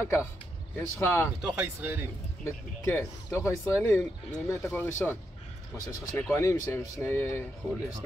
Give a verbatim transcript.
כך, יש לך... בתוך הישראלים. כן, בתוך הישראלים, באמת הכל ראשון. כמו שיש לך שני כהנים שהם שני חולי,